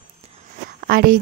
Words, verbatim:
আর এই